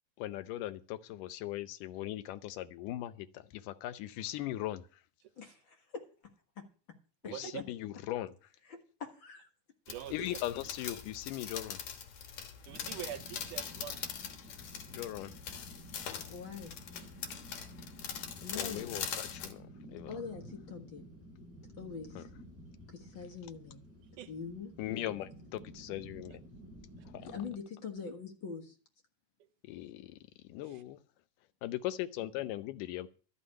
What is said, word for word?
When uh, Jordan, he talks over C si vonini canto sabi uma heta. If I catch, if you see me run, you see me, you run. You know, even if I'll not see you, you see me, just run. You will see where I did that one. Just run. Why? No, we will catch you now. All your TikTok them always hmm. criticizing women. You? Me or my TikTok criticizing women. I mean the TikToks I always post. Eh, no. And because it's sometimes in group they